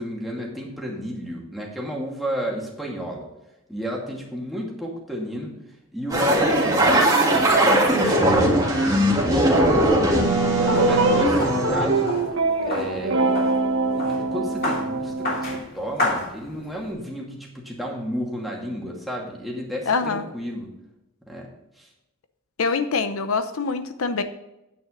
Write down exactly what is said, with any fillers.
não me engano, é Tempranillo, né? Que é uma uva espanhola. E ela tem, tipo, muito pouco tanino. E o... é... Quando você tem você toma, ele não é um vinho que, tipo, te dá um murro na língua, sabe? Ele desce uhum. tranquilo. É. Eu entendo, eu gosto muito também.